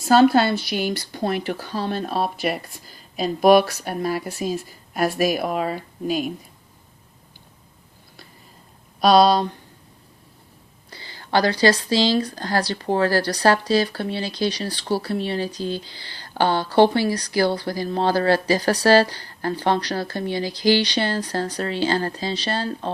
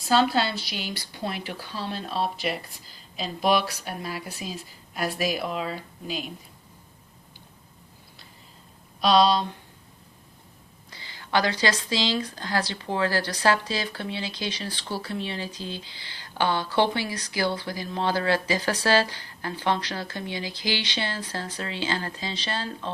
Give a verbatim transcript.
Sometimes James points to common objects in books and magazines as they are named. Um, other testings has reported receptive communication, school community, uh, coping skills within moderate deficit, and functional communication, sensory and attention